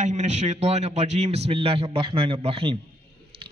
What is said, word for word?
من الشيطان الرجيم. بسم الله الرحمن الرحيم.